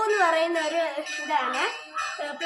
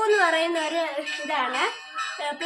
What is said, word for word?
എന്ന് പറയുന്ന ഒരു ഇതാണ്